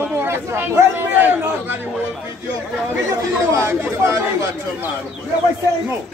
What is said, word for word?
No.